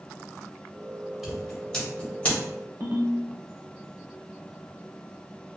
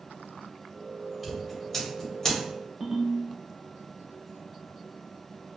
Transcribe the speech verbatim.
(no speech)